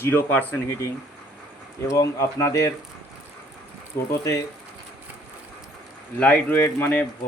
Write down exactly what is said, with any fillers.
zero percent heating এবং আপনাদের টোটোতে লাইট ওয়েট মানে